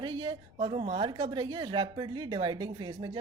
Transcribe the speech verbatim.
रही है और वो मार कब रही है? रैपिडली डिवाइडिंग फेज में।